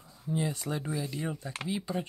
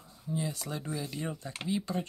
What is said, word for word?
mě sleduje díl, tak ví, proč